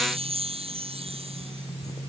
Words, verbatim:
(no speech)